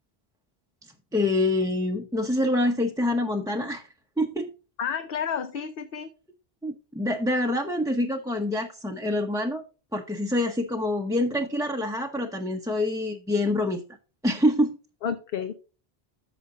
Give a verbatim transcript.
Eh, no sé si alguna vez te viste Hannah Montana. Ah, claro, sí, sí, sí. De, de verdad me identifico con Jackson, el hermano, porque sí soy así como bien tranquila, relajada, pero también soy bien bromista. Ok.